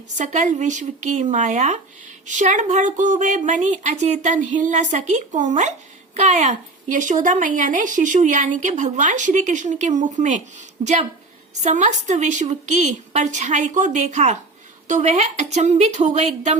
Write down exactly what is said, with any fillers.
सकल विश्व की माया, क्षण भर को वे बनी अचेतन, हिल न सकी कोमल काया। यशोदा मैया ने शिशु यानी के भगवान श्री कृष्ण के मुख में जब समस्त विश्व की परछाई को देखा तो वह अचंभित हो गई, एकदम